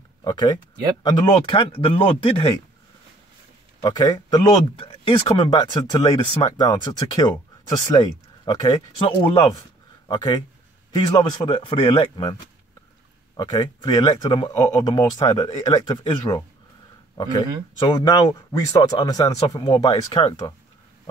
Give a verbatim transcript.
Okay? Yep. And the Lord can the Lord did hate. Okay? The Lord is coming back to, to lay the smack down, to, to kill, to slay. Okay? It's not all love. Okay? His love is for the for the elect, man. Okay? For the elect of the, of the Most High, the elect of Israel. Okay? Mm-hmm. So now we start to understand something more about his character.